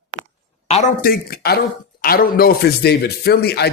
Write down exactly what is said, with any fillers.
I don't think I don't I don't know if it's David Finley. I